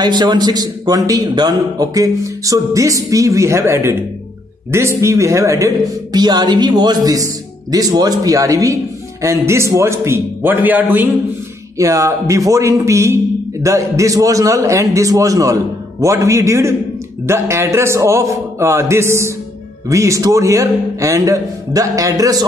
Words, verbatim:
five seven six twenty, done. Okay, so this P we have added. This P we have added. P R E V was this. This was P R E V and this was P. What we are doing? Uh, before in P, the this was null and this was null. What we did? The address of uh, this we store here and the address